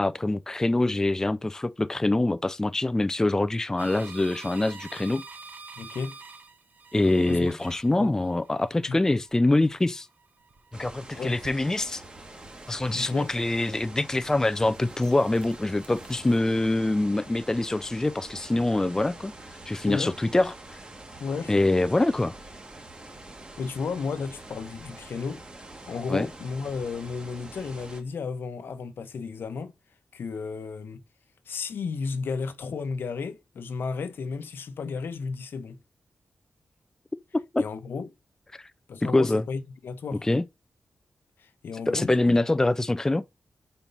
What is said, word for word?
Après mon créneau, j'ai j'ai un peu flop le créneau, on va pas se mentir, même si aujourd'hui je suis un las de, je suis un as du créneau. Ok. Et Et franchement, euh, après tu connais, c'était une monitrice. donc après, peut-être qu'elle est féministe, parce qu'on dit souvent que les, les- dès que les femmes elles ont un peu de pouvoir, mais bon, je vais pas plus me m'étaler sur le sujet parce que sinon, euh, voilà quoi, je vais finir Ouais, sur Twitter. ouais. Et voilà quoi. Mais tu vois, moi, là, tu parles du, du créneau. En Ouais, gros, moi, euh, mon moniteur, il m'avait dit avant, avant de passer l'examen que euh, si je galère trop à me garer, je m'arrête et même si je suis pas garé, je lui dis c'est bon. Et en gros, parce c'est qu'en quoi gros, c'est ça? pas Ok. éliminatoire. Et C'est en pas, c'est gros, pas tu peux. éliminatoire de rater son créneau?